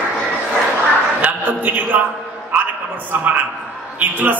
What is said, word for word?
Dan tentu juga ada kebersamaan. Itulah